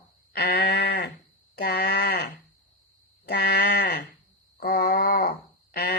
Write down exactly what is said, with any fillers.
อากากากอ